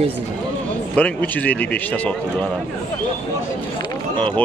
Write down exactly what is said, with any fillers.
bir ming uch yuz ellik besh ta sotildi mana.